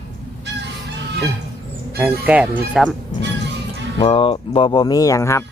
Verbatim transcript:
แห้งแก้มซ้ำบ่บ่บ่มีหยังครับ